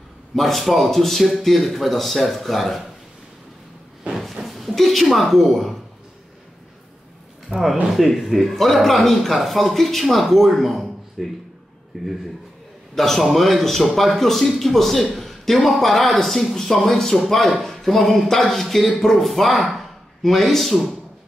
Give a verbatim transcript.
Marcos Paulo, tenho certeza que vai dar certo, cara. O que que te magoa? Ah, não sei dizer. Olha pra mim, cara. Fala, o que que te magoa, irmão? Sei, sei dizer. Da sua mãe, do seu pai? Porque eu sinto que você tem uma parada assim com sua mãe e seu pai, que é uma vontade de querer provar, não é isso?